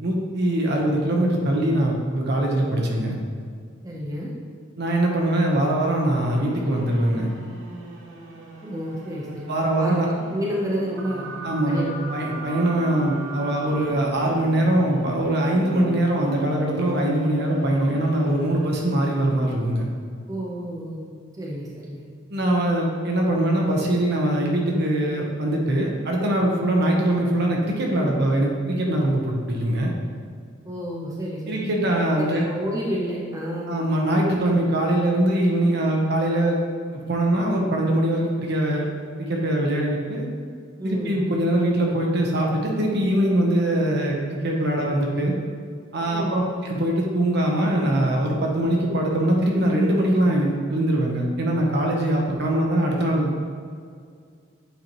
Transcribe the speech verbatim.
நூத்தி அறுவது கிலோமீட்டர் தள்ளி நான் ஒரு காலேஜ்ல படிச்சேங்க. சரிங்க. நான் என்ன பண்ணுவேன், வார வாரம் நான் வீட்டுக்கு வந்துருவேங்க. ஓ! சரி, சரி. வார வாரம் நான் பயணம்ங்கிறது ரொம்ப ஆமாங்க. கடினம். பய பயணம் அவ ஒரு ஆறு மணி நேரம், ப ஒரு ஐந்து மணி நேரம் அந்த காலகட்டத்தில ஒரு ஐந்து மணி நேரம் பயணம். ஏன்னா, நான் ஒரு மூணு பஸ் மாறி வர மாரி இருக்குங்க. ஓ! ஓ! ஓ! சரிங்க, சரிங்க. நான் என்ன பண்ணுவேன்னா, பஸ் ஏறி நான் வீட்டுக்கு வந்துட்டு, அடுத்த நாள் ஃபுல்லா ஞாயிற்றுக்கிழமை ஃபுல்லா நான் கிரிக்கெட் விளையாட போவேன். எனக்கு கிரிக்கெட்னா ரொம்ப புடி பிடிக்குங்க. ஓ! சரி, சரி. கிரிக்கெட் அ ட்ரை ஓய்வு இல்லை. ஆ. ஆமா. ஞாயிற்றுக்கிழமை காலையிலேருந்து ஈவினிங் அ காலையில போனோம்னா, ஒரு பன்னெண்டு மணி வரைக்கும் கிரிக்க கிரிக்கெட் விளையாடிட்டு, திருப்பி ம். கொஞ்ச நேரம் வீட்ல போயிட்டு சாப்பிட்டுட்டு, திருப்பி ஈவினிங் வந்து கிரிக்கெட் விளையாட வந்துட்டு, அ ம். அப்புறம் வீட்டுக்கு போயிட்டு தூங்காம நான் ஒரு பத்து மணிக்கு படுத்தோம்னா, திருப்பி நான் ரெண்டு மணிக்கெல்லாம் எழுந்துருவேங்க. ஏன்னா, நான் காலேஜ் அப்ப கிளம்புனா தான் அடுத்த நாள்